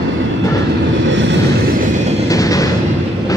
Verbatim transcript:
(no speech)